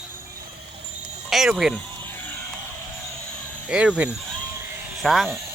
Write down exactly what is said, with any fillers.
เอโรเพนเอโรเพนช้าง